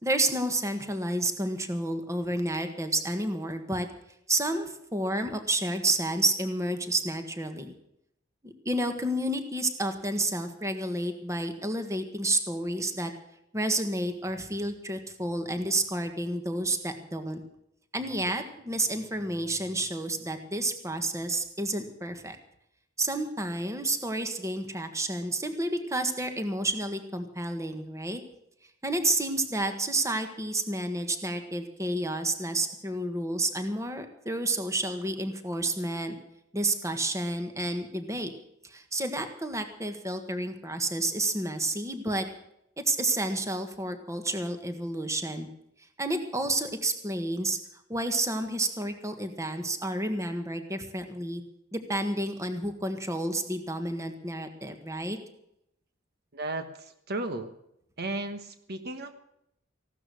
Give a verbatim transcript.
There's no centralized control over narratives anymore, but some form of shared sense emerges naturally. You know, communities often self regulate by elevating stories that resonate or feel truthful and discarding those that don't. And yet, misinformation shows that this process isn't perfect. Sometimes stories gain traction simply because they're emotionally compelling, right? And it seems that societies manage narrative chaos less through rules and more through social reinforcement, discussion, and debate. So that collective filtering process is messy, but it's essential for cultural evolution. And it also explains why some historical events are remembered differently depending on who controls the dominant narrative, right? That's true. And speaking of